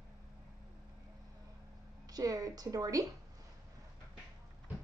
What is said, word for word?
Jared Tedordi.